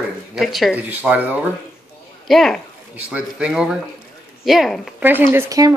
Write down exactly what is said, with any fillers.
Picture. Did you slide it over? Yeah. You slid the thing over? Yeah, I'm pressing this camera.